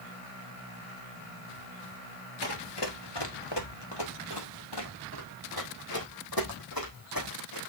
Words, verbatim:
(no speech)